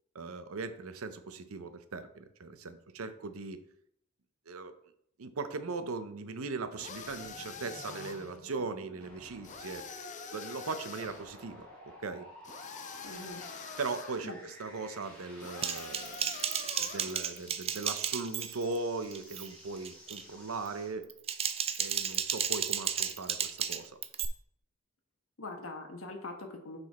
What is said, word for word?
Uhm, ovviamente nel senso positivo del termine, cioè nel senso cerco di, uhm, in qualche modo diminuire la possibilità di incertezza nelle relazioni, nelle amicizie, lo lo faccio in maniera positiva, okay, Mh-mh. però poi c'è questa cosa del del de de dell'assoluto i che non puoi controllare e non so poi come affrontare questa cosa. Guarda, già il fatto che comun